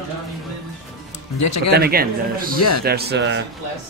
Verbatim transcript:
Yet again, but then again, there's yeah. there's uh,